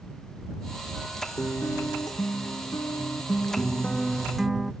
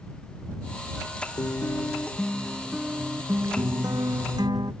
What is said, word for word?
(no speech)